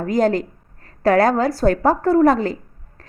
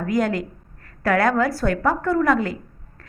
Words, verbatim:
गावी आले. तळ्यावर स्वयंपाक करू लागले.